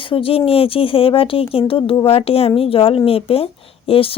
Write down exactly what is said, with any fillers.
সুজি নিয়েছি সেই বাটি কিন্তু দু বাটি আমি জল মেপে এর